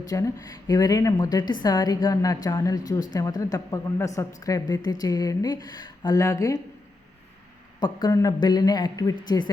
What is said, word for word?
వచ్చాను. ఎవరైనా మొదటిసారిగా నా ఛానల్ చూస్తే మాత్రం తప్పకుండా సబ్స్క్రైబ్ అయితే చేయండి. అలాగే పక్కనున్న బెల్ని యాక్టివేట్ చేసే